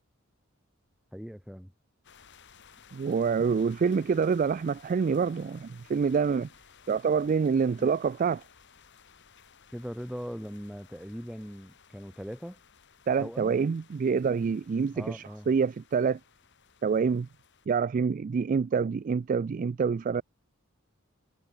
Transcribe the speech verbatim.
حقيقة فعلا. و- والفيلم كده رضا لأحمد حلمي برضه، يعني الفيلم ده يعتبر دي من الانطلاقة بتاعته. كده رضا لما تقريبا كانوا ثلاثة ثلاث توأم. توائم بيقدر ي- يمسك اه اه. الشخصية في الثلاث توائم، يعرف يم... دي امتى ودي امتى ودي امتى ويفرق